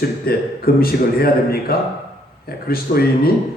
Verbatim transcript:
때 금식을 해야 됩니까? 그리스도인이